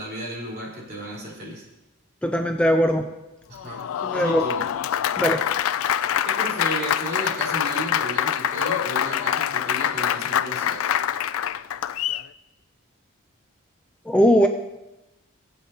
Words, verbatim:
la vida de un lugar que te van a hacer feliz. Totalmente de acuerdo. Oh. De acuerdo. Dale. ¿Qué preferirías? ¿Todo el caso de un problema que todo o una caja pequeña que va a ser posible? Uh.